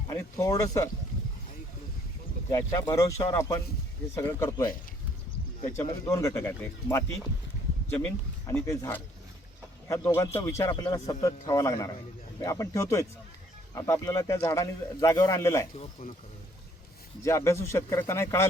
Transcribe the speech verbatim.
आणि थोडंसं ज्याच्या भरोश्यावर आपण हे सगळं करतोय त्याच्यामध्ये दोन घटक आहेत, एक माती जमीन आणि ते झाड. ह्या दोघांचा विचार आपल्याला सतत ठेवावा लागणार आहे. आपण ठेवतोयच. आता आपल्याला त्या झाडाने जागेवर आणलेलं आहे. जे अभ्यासू शेतकरी त्यांना कळालं